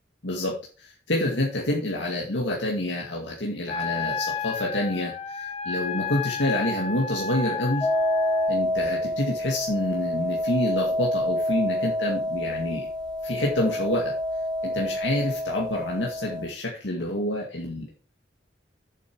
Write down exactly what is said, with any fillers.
بالضبط. فكرة إن أنت تنقل على لغة تانية أو هتنقل على ثقافة تانية، لو ما كنتش ناقل عليها من وأنت صغير أوي، أنت هتبتدي تحس إن إن في لخبطة أو في إنك أنت م يعني في حتّة مشوّهة، أنت مش عارف تعبّر عن نَفْسك بالشكل اللي هو ال